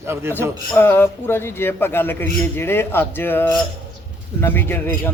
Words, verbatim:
ਅੱਛਾ ਪੂਰਾ ਜੀ ਜੇ ਆਪਾਂ ਗੱਲ ਕਰੀਏ ਜਿਹੜੇ ਅੱਜ ਨਵੀਂ ਜਨਰੇਸ਼ਨ